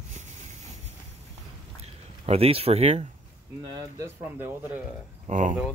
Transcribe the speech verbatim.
Are these for here? No, that's from the other. Uh, oh. From the other